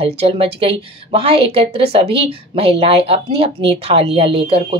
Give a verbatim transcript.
हलचल मच गई। वहां एकत्र सभी महिलाएं अपनी अपनी थालियां लेकर